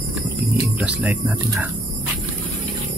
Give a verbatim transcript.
Ito, piniing flashlight natin ha.